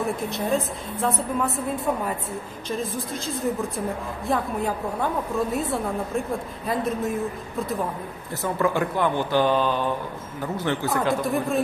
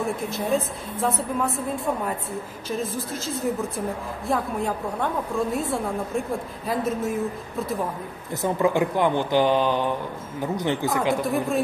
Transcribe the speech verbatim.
Через засоби масової інформації, через зустрічі з виборцями, як моя програма пронизана, наприклад, гендерною противагою. І саме про рекламу та наружну якусь... А, тобто ви про